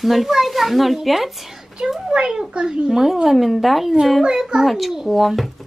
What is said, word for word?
ноль пять мыло миндальное молочко.